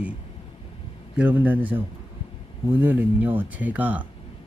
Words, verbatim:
여러분들 안녕하세요. 오늘은요 제가